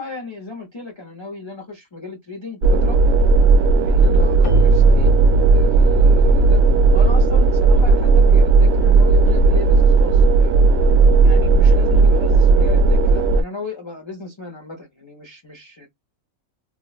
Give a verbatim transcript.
يعني زي ما قلت لك انا ناوي ان انا اخش في مجال التريدنج فتره، ان انا اقوي نفسي فيه. آه وانا اصلا بصراحه حتى في مجال التك انا ناوي ان انا يبقى ليا بزنس خاص، يعني مش لازم ابقى بس في مجال التك، لا انا ناوي ابقى بزنس مان عامه، يعني مش مش